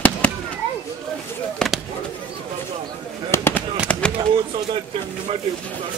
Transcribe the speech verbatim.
Outside that